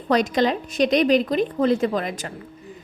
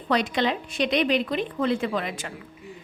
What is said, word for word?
White colour সেটাই বের করি হোলিতে পরার জন্য।